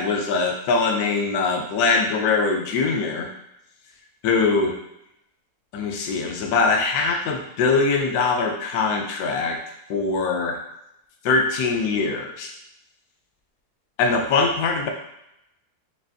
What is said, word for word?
was a fellow named uh, Vlad Guerrero Junior who, let me see, it was about a half a billion dollar contract for thirteen years. And the fun part about